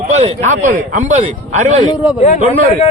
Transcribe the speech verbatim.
முப்பது நாற்பது ஐம்பது அறுபது தொண்ணூறு